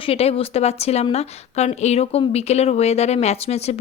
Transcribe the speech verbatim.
সেটাই বুঝতে পারছিলাম না, কারণ এইরকম বিকেলের ওয়েদারে ম্যাচ ম্যাচে